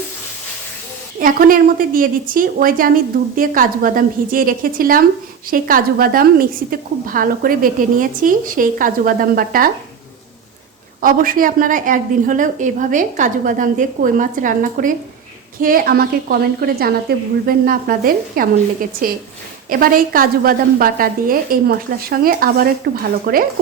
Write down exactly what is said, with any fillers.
এখন এর মধ্যে দিয়ে দিচ্ছি ওই যে আমি দুধ দিয়ে কাজু বাদাম ভিজিয়ে রেখেছিলাম, সেই কাজু বাদাম মিক্সিতে খুব ভালো করে বেটে নিয়েছি, সেই কাজু বাদাম বাটা। অবশ্যই আপনারা একদিন হলেও এভাবে কাজু বাদাম দিয়ে কই মাছ রান্না করে খেয়ে আমাকে কমেন্ট করে জানাতে ভুলবেন না আপনাদের কেমন লেগেছে। এবার এই কাজু বাদাম বাটা দিয়ে এই মশলার সঙ্গে আবারও একটু ভালো করে